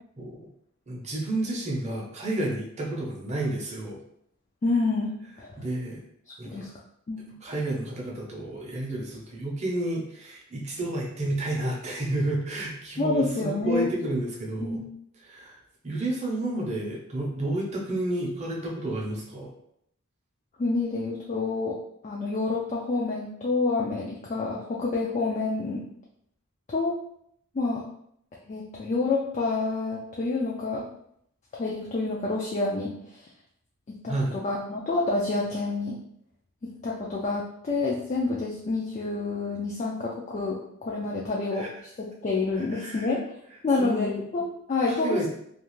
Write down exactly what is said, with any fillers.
こう、自分自身が海外に行ったことがないんですよ。うん。で、まあ、そうですか。うん。海外の方々とやり取りすると余計に一度は行ってみたいなっていう希望がそうですすごく湧いよね。てくるんですけど、うん。ゆりえさん今までど、どういった国に行かれたことがありますか？国で言うと、あの、ヨーロッパ方面とアメリカ、北米方面と、まあ、えっと、ヨーロッパというのか、大陸というのか、ロシアに行ったことはい。があるのと、あとアジア圏に行ったことがあって、全部でにじゅうに、さんカ国、これまで旅をしてきているんですね。なので、その、とはい、旅す、海外